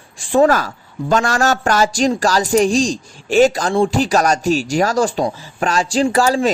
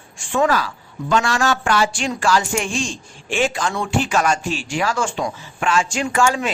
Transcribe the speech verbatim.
सोना बनाना प्राचीन काल से ही एक अनूठी कला थी। जी हाँ दोस्तों, प्राचीन काल में